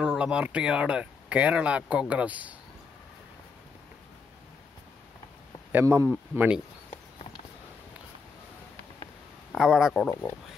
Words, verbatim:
ഉള്ള പാർട്ടിയാണ് Kerala Congress. M M മണി അവിടെ കൊടുക്കും.